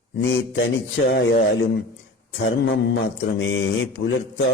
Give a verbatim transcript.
നീ തനിച്ചായാലും ധർമ്മം മാത്രമേ പുലർത്താ